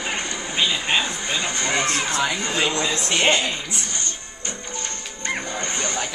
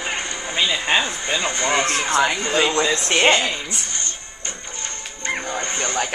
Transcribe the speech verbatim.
I mean, it has been a while since I played this game. You know, I feel like